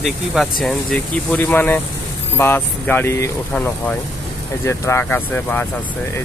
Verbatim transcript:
দেখতেই পাচ্ছেন যে কি পরিমাণে বাস গাড়ি ওঠানো হয়। এই যে ট্রাক আছে, বাস আছে।